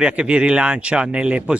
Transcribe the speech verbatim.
che vi rilancia nelle posizioni